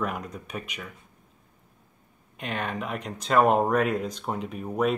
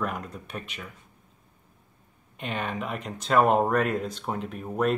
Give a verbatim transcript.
background of the picture. And I can tell already that it's going to be way